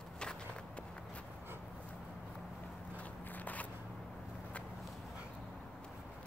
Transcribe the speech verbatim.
(no speech)